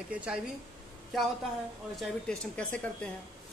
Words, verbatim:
कि H I we क्या होता है और एच आई वी टेस्ट हम कैसे करते हैं।